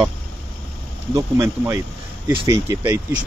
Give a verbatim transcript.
A dokumentumait és fényképeit is